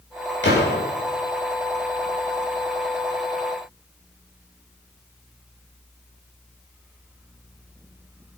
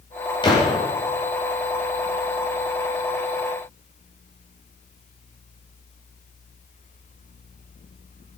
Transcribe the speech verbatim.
(no speech)